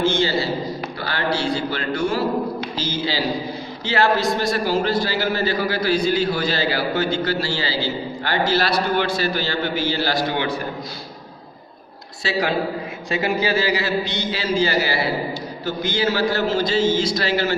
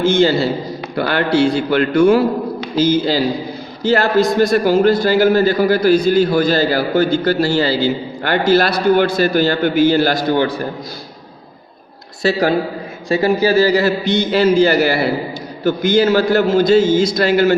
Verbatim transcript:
E N है, तो R T is equal to E N. ये आप इसमें से कॉन्ग्रुएंस ट्रायंगल में देखोगे तो इजीली हो जाएगा, कोई दिक्कत नहीं आएगी। R T last two words है तो यहाँ पे भी E N last two words है। सेकंड सेकंड क्या दिया गया है, पी एन दिया गया है, तो पी एन मतलब मुझे इस ट्रायंगल में